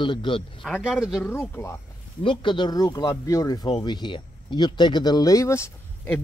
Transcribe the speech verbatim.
Look good. I got the rucola. Look at the rucola, beautiful over here. You take the leaves